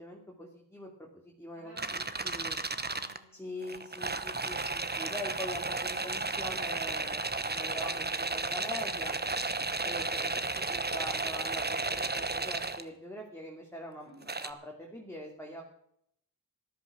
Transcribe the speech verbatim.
atteggiamento positivo e propositivo nei confronti sì, sì, sì, sì, sì, sì. Lei poi è andata in pensione quando eravamo in seconda media e è andata a scrivere biografia che invece era una capra terribile che sbagliava